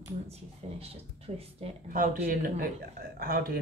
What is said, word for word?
once you've finished, just twist it. And how do you know? How do you